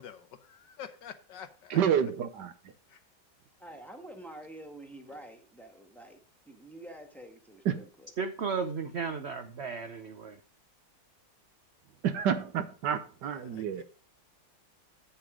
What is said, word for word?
though. Good part. Hey, I'm with Mario when he right though. Like you gotta take it to the strip club. Strip clubs in Canada are bad anyway. Yeah.